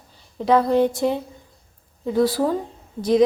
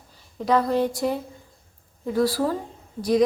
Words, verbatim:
এটা হয়েছে রসুন জিরে